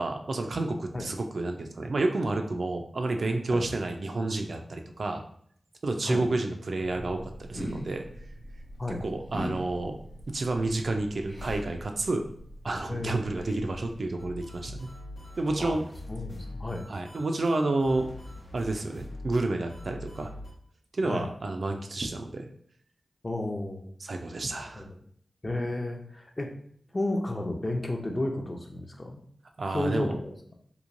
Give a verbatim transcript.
まあ、その韓国ってすごく、なんていうんですかね、まあ、良くも悪くもあまり勉強してない日本人であったりとか、あと中国人のプレイヤーが多かったりするので、はい、結構、あの、一番身近に行ける海外かつ、あの、ギャンブルができる場所っていうところで行きましたね。でもちろん、はいはい、もちろん、あの、あれですよね、グルメだったりとかっていうのは、はい、あの満喫したので、お最高でした。えー、え、ポーカーの勉強ってどういうことをするんですか？ああ、でも、